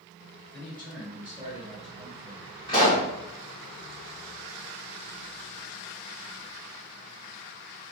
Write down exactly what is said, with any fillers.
Then he turned and started out to hunt for her.